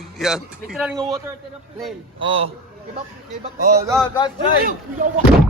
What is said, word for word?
Yan. Literal nga water therapy. Oh. Kibak, kibak. Oh, guys, guys.